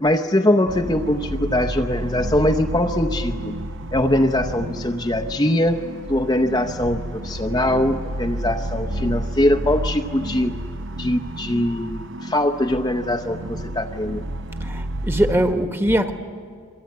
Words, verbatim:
Mas você falou que você tem um pouco de dificuldade de organização, mas em qual sentido? É a organização do seu dia a dia, sua organização profissional, organização financeira? Qual tipo de, de, de falta de organização que você está tendo? O que